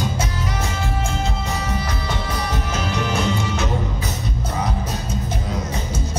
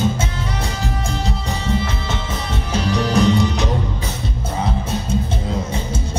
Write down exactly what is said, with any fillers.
(no speech)